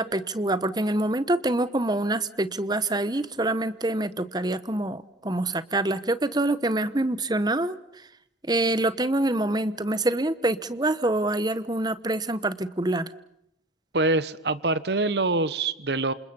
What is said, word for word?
la pechuga, porque en el momento tengo como unas pechugas ahí, solamente me tocaría como, como sacarlas. Creo que todo lo que me has mencionado eh, lo tengo en el momento. ¿Me servían pechugas o hay alguna presa en particular? Pues aparte de los, de los